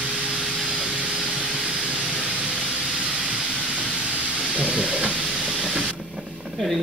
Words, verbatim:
Okay.